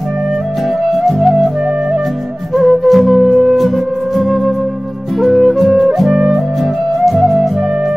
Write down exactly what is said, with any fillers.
(no speech)